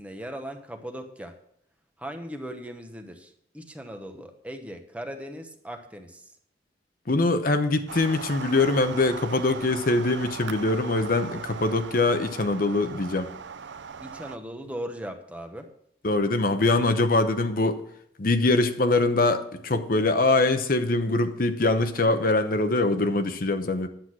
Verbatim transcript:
yer alan Kapadokya hangi bölgemizdedir? İç Anadolu, Ege, Karadeniz, Akdeniz. Bunu hem gittiğim için biliyorum hem de Kapadokya'yı sevdiğim için biliyorum. O yüzden Kapadokya, İç Anadolu diyeceğim. İç Anadolu doğru cevaptı abi. Doğru değil mi? Bir an acaba dedim bu bilgi yarışmalarında çok böyle aa en sevdiğim grup deyip yanlış cevap verenler oluyor ya, o duruma düşeceğim zannettim.